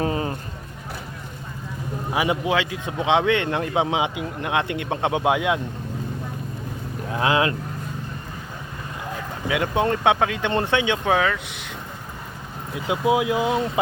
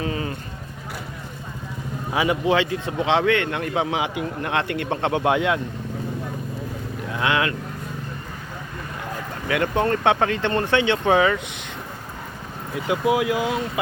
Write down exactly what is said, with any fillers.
hanap buhay dito sa Bukawi ng ibang ating ng ating ibang kababayan. Yan. Meron pong ipapakita muna sa inyo first. Ito po yung